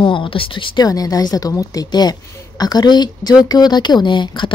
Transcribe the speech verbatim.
もう私としてはね、大事だと思っていて、明るい状況だけをね、語